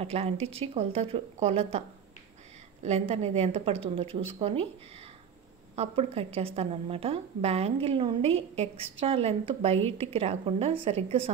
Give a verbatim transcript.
అట్లా అంటించి కొలత కొలత లెంత్ అనేది ఎంత పడుతుందో చూసుకొని అప్పుడు కట్ చేస్తాను అనమాట. బ్యాంగిల్ నుండి ఎక్స్ట్రా లెంత్ బయటికి రాకుండా సరిగ్గా